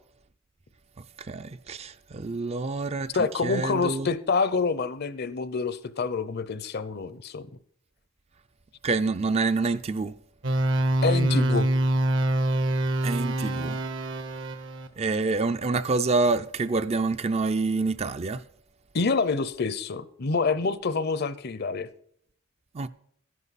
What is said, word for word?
Ok, allora ti Cioè, è comunque uno chiedo... spettacolo, ma non è nel mondo dello spettacolo come pensiamo noi, insomma. Ok, no- non è, non è in T V. È in T V. È in T V. È, un- è una cosa che guardiamo anche noi in Italia. Io la vedo spesso, mo- è molto famosa anche in Italia.